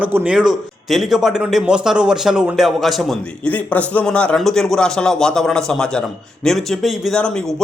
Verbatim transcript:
మనకు నేడు తేలికపాటి నుండి మోస్తారు వర్షాలు ఉండే అవకాశం ఉంది. ఇది ప్రస్తుతం ఉన్న రెండు తెలుగు రాష్ట్రాల వాతావరణ సమాచారం. నేను చెప్పే ఈ విధానం మీకు